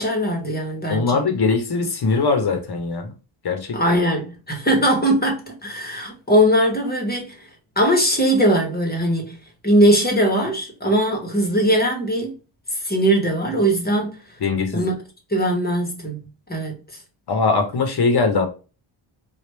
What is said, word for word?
yaşarlardı yani bence. Onlarda gereksiz bir sinir var zaten ya. Gerçekten. Aynen. Onlarda, onlarda böyle bir ama şey de var böyle hani bir neşe de var ama hızlı gelen bir sinir de var. O yüzden Dengesiz. ona güvenmezdim. Evet. Aa, aklıma şey geldi.